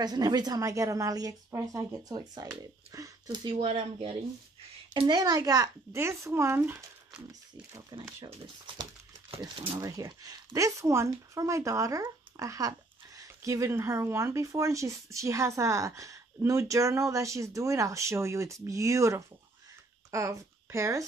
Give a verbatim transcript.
And every time I get on AliExpress, I get so excited to see what I'm getting. And then I got this one. Let me see, how can I show this? This one over here. This one for my daughter. I had given her one before, and she's she has a new journal that she's doing. I'll show you. It's beautiful. Of Paris.